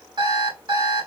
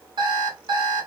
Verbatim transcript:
(no speech)